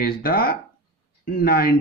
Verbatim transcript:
is the ninety.